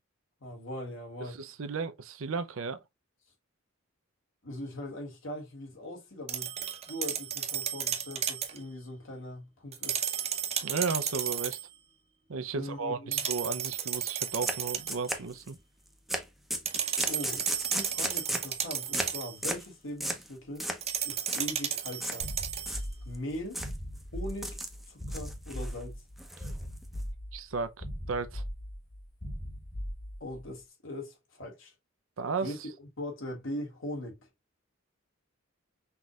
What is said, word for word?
Ah, wohl, Es jawohl. ist Sri Lan Sri Lanka, ja. Also ich weiß eigentlich gar nicht, wie es aussieht, aber so hätte ich mir schon vorgestellt, dass das irgendwie so ein kleiner Punkt ist. Ja, hast du aber recht. Ich jetzt aber auch nicht Mm, so an sich gewusst, ich hätte auch nur warten müssen. Oh, die Frage ist interessant. Und zwar, welches Lebensmittel ist ewig haltbar? Mehl, Honig, Zucker oder Salz? Ich sag Salz. Oh, das ist falsch. Die Was? richtige Antwort wäre B, Honig.